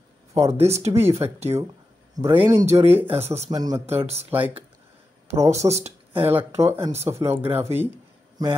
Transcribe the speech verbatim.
For this to be effective, brain injury assessment methods like processed electroencephalography may